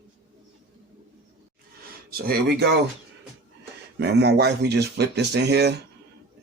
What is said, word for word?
So here we go. Man, my wife, we just flipped this in here.